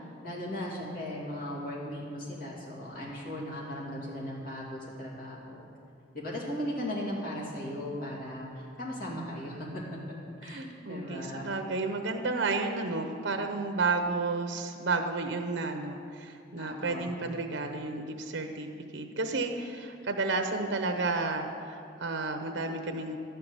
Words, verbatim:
Lalo na siyempre mga workmate mo sila, so I'm sure nakakaramdam sila ng pagod sa trabaho. 'Di ba? Ta's bumili ka na rin ng para sa'yo para sama-sama kayo. 'Di Hindi, ba? sabagay maganda nga yung ano, parang bagos bago yun na ano, na puwedeng panregalo yung gift certificate. Kasi kadalasan talaga, ah, madami kaming